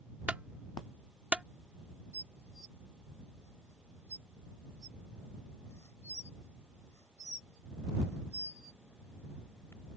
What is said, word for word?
(no speech)